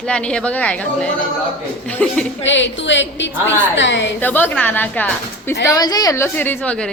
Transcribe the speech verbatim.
आणि हे बघा काय घातलंय तू एकटीच पिस्ता आहे तर बघ नाना का पिस्ता म्हणजे येल्लो सिरीज वगैरे